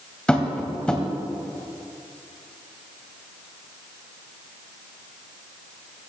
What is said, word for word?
(no speech)